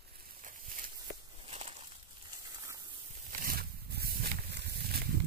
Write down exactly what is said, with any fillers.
(no speech)